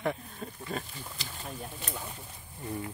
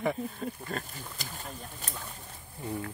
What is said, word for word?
Hay vậy không lỏng.